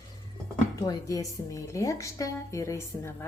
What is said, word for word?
Tuoj dėsime į lėkštę ir eisime valgyti.